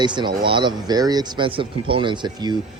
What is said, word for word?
Based in a lot of very expensive components if you